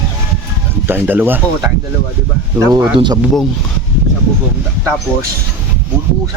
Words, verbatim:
Tayong dalawa? Oo, tayong dalawa, di ba? Oo, dun sa bubong. Sa bubong. Tapos, bubuhusan